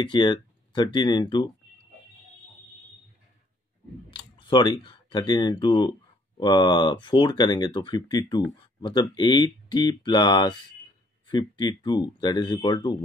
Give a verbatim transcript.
here thirteen into sorry thirteen into uh, four करेंगे तो fifty-two मतलब eighty plus fifty-two that is equal to